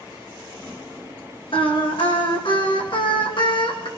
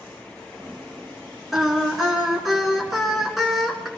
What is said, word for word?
Uh, uh, uh, uh, uh.